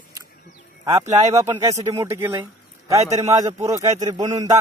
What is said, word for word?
आपल्या आई बापान कायसाठी मोठं केलंय, काहीतरी माझं पुरं काहीतरी बनवून